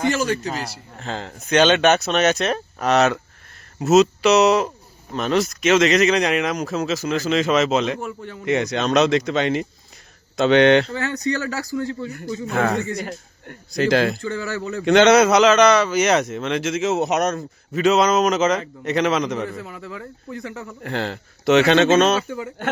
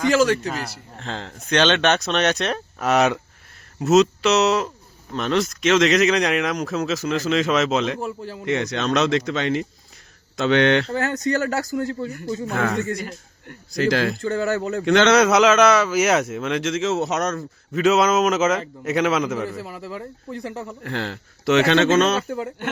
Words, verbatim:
শিয়ালও দেখতে পেয়েছি। হ্যাঁ, শিয়ালের ডাক শোনা গেছে। আর ভূত তো মানুষ কেউ দেখেছে কিনা জানি না, মুখে মুখে শুনে শুনেই সবাই বলে, ঠিক আছে, আমরাও দেখতে পাইনি। তবে হ্যাঁ শিয়ালের ডাক শুনেছি, প্রচুর মানুষ দেখেছি, সেইটাই কিন্তু একটা বেশ ভালো একটা ইয়ে আছে, মানে যদি কেউ হরর ভিডিও বানাবো মনে করে এখানে বানাতে পারে, হ্যাঁ। তো এখানে কোনো